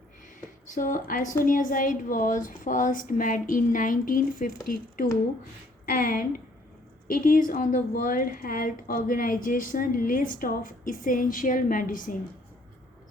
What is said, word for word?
So isoniazid was first made in nineteen fifty-two, and it is on the World Health Organization list of essential medicine.